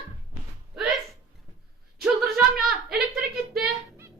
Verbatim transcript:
Üf! Çıldıracağım ya. Elektrik gitti.